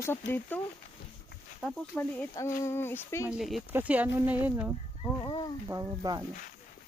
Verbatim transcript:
Usap dito. Tapos maliit ang space. Maliit kasi ano na yun, no? Oo. Bababa na.